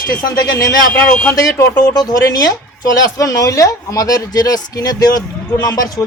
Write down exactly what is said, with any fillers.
station থেকে নেমে আপনারা ওখান থেকে টোটো ওটো ধরে নিয়ে চলে আসবেন, নইলে আমাদের যেটা স্ক্রিনে দেওয়া দুটো নাম্বার চলছে